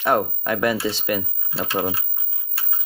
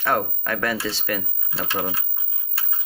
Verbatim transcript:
Oh, I bent this pin. No problem.